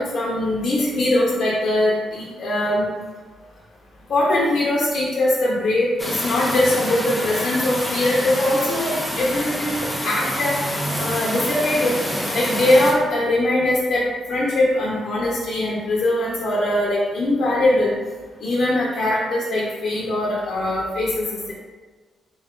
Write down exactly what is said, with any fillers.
from these heroes, like uh, the um, Cotton Heroes teach us the brave is not just about the presence of fear, but also ability to act uh, decisively. Like they are uh, remind us that friendship and honesty and perseverance are uh, like invaluable. Even uh, characters like fail or uh, faces